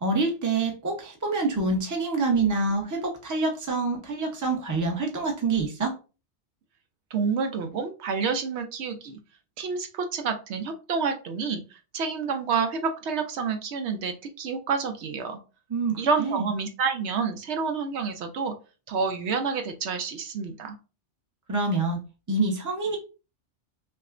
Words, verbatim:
어릴 때 꼭 해보면 좋은 책임감이나 회복 탄력성, 탄력성 관련 활동 같은 게 있어? 동물 돌봄, 반려식물 키우기, 팀 스포츠 같은 협동 활동이 책임감과 회복 탄력성을 키우는데 특히 효과적이에요. 음, 이런 그래. 경험이 쌓이면 새로운 환경에서도 더 유연하게 대처할 수 있습니다. 그러면 이미 성인이